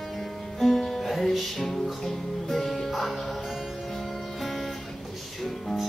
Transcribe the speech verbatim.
在星空内岸。